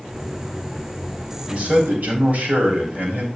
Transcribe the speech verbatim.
He said that General Sheridan and him